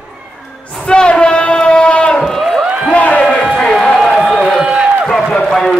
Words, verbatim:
Seven! What a victory! Well, that's a